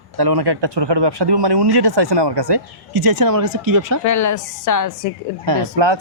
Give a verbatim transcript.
তাহলে ওনাকে একটা ছোটখাটো ব্যবসা দিব। মানে উনি যেটা চাইছেন আমার কাছে, কি চাইছেন আমার কাছে, কি ব্যবসা? ফ্লাক্স